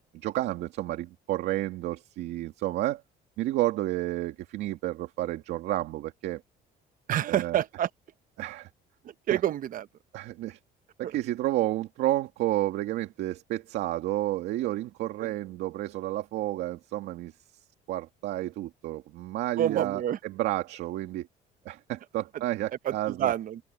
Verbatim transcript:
giocando insomma, rincorrendosi, insomma eh, mi ricordo che che finii per fare John Rambo perché, ehm, Che hai combinato? ne perché si trovò un tronco praticamente spezzato e io Eh. rincorrendo, preso dalla foga, insomma mi squartai tutto, Oh mamma maglia mia. e braccio, quindi tornai a Hai fatto casa danno.